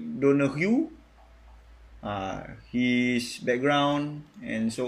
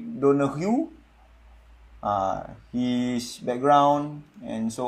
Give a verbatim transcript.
Donahue, uh, his background and so